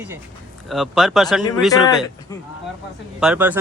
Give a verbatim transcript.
पर person वीस रुपये पर person